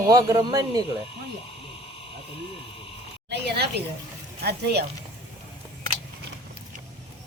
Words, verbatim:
સો ગ્રામ માં નીકળે આપી દો આ થઈ આવ